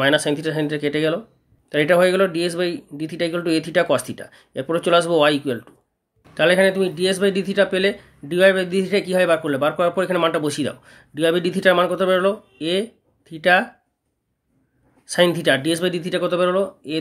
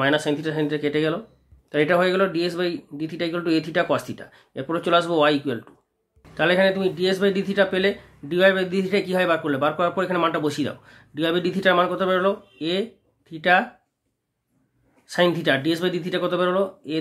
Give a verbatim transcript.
Minus sine theta sine theta কেটে গেল, তাহলে এটা হয়ে গেল DS by D theta equal to A theta cos theta. এরপরে চলে আসবো ওয়াই ইকুয়াল টু, তাহলে এখানে তুমি ডিএস বাই ডি থিটা পেলে ডিওয়াই বাই ডি থিটা কীভাবে বার করলে, বার করার পর এখানে মানটা বসিয়ে দাও। ডিওয়াই বাই ডি থিটার মান কত বেরোলো এ theta sine theta, DS by D theta কত বেরোলো এ